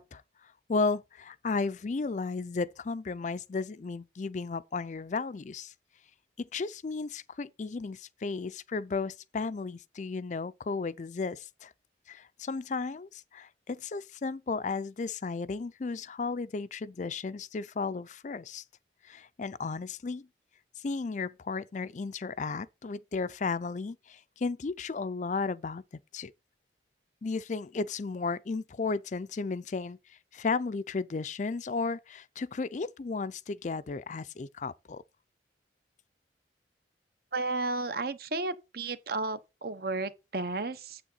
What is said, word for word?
Well, I've realized that compromise doesn't mean giving up on your values. It just means creating space for both families to, you know, coexist. Sometimes it's as simple as deciding whose holiday traditions to follow first. And honestly, seeing your partner interact with their family can teach you a lot about them too. Do you think it's more important to maintain family traditions or to create ones together as a couple? Well, I'd say a bit of work best.